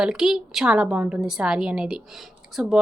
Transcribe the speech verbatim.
కి చాలా బాగుంటుంది సారీ అనేది. సో